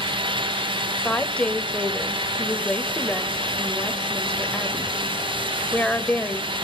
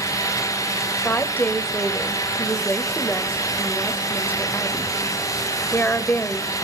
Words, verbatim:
Five days later, he was laid to rest in Westminster Abbey, where are buried